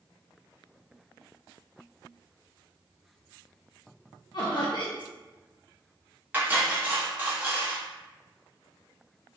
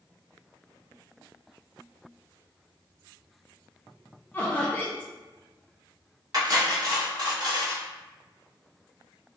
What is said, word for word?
(no speech)